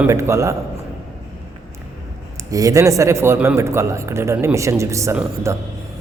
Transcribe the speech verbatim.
పెట్టుకోవాలా, ఏదైనా సరే ఫోర్ ఎంఎం పెట్టుకోవాలా. ఇక్కడ చూడండి మిషన్ చూపిస్తాను. అదో